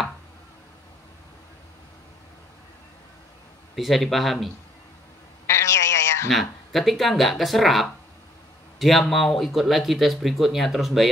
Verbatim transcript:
Bisa dipahami? Mm, iya, iya, iya. Nah, ketika nggak keserap, dia mau ikut lagi tes berikutnya terus bayar